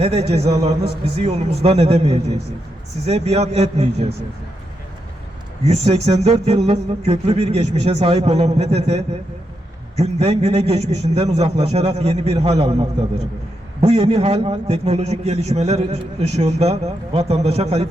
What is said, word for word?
ne de cezalarınız bizi yolumuzdan edemeyeceğiz. Size biat etmeyeceğiz. yüz seksen dört yıllık köklü bir geçmişe sahip olan P T T, günden güne geçmişinden uzaklaşarak yeni bir hal almaktadır. Bu yeni hal teknolojik gelişmeler ışığında vatandaşa kayıp